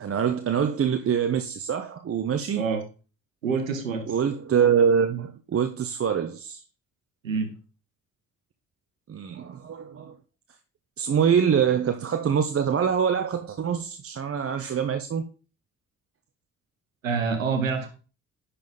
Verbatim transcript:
انا قلت انا قلت ال- ميسي صح وماشي. اه وقلت سواريز. وقلت آه، وقلت سواريز. مم. مم. اسمه ايه اللي كان في خط النص ده؟ طب هل هو لاعب خط النص؟ عشان انا عارف جامع اسمه. اه آه، بيلعب